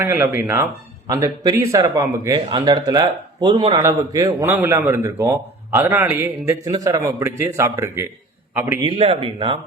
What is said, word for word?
அப்படின்னா அந்த பெரிய சாரப்பாம்புக்கு அந்த இடத்துல போதுமான அளவுக்கு உணவு இல்லாமல் இருந்திருக்கும். அதனாலேயே இந்த சின்ன சாரப்பாம்பை பிடிச்சி சாப்பிட்ருக்கு. அப்படி இல்லை அப்படின்னா